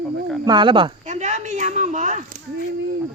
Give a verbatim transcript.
มาแล้วบ่แอมเด้อมียามองบ่